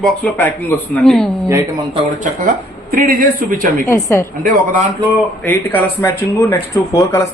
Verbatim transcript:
Box లో packing వస్తుందండి. ఈ ఐటమ్ అంతా కూడా చక్కగా త్రీ డిజైన్స్ చూపించాం మీకు. అంటే ఒక దాంట్లో eight colours matching, next four colours